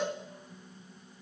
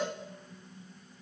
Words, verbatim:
(no speech)